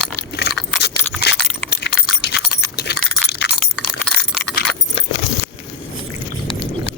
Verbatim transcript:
(no speech)